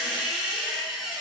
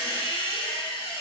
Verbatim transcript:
(no speech)